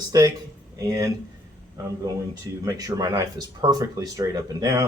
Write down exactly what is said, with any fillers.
steak, and I'm going to make sure my knife is perfectly straight up and down.